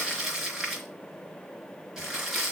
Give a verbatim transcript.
(no speech)